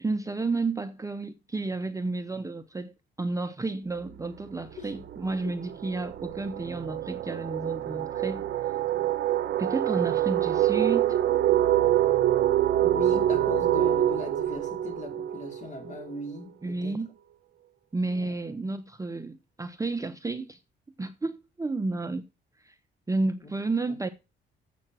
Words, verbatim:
Je ne savais même pas que- qu'il y avait des maisons de retraite en Afrique, dans, dans toute l'Afrique. Moi, je me dis qu'il n'y a aucun pays en Afrique qui a des maisons de retraite. Peut-être en Afrique du Sud. Oui, à cause de, de la diversité de la population là-bas, oui, peut-être. Oui, mais notre Afrique, Afrique, non, je ne peux même pas.